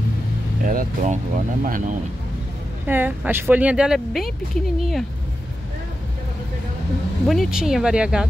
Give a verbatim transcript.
Era tronco, agora não é mais não. É, as folhinhas dela é bem pequenininha. Bonitinha, variegata.